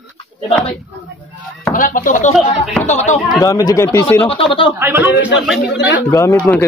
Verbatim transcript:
Gamit juga P C, no? Gamit man kay